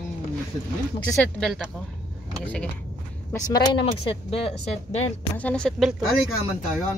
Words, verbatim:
Magsa-seatbelt ako. Sige, sige. Mas maray na mag-seatbelt. Seatbelt. Nasaan na seatbelt ko? Halika man tayo.